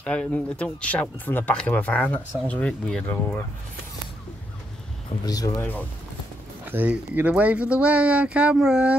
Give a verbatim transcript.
Um, don't shout from the back of a van, that sounds a bit weird. Or somebody's going to You're going to wave for the way, our camera.